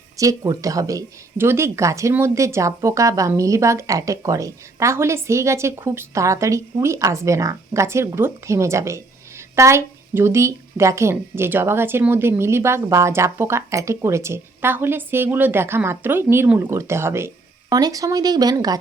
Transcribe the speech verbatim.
Check করতে হবে। যদি গাছের মধ্যে জাপ পোকা বা মিলিবাগ অ্যাটাক করে তাহলে সেই গাছে খুব তাড়াতাড়ি কুঁড়ি আসবে না, গাছের গ্রোথ থেমে যাবে। তাই যদি দেখেন যে জবা গাছের মধ্যে মিলিবাগ বা জাপ পোকা অ্যাটাক করেছে তাহলে সেগুলো দেখা মাত্রই নির্মূল করতে হবে। অনেক সময় দেখবেন গাছ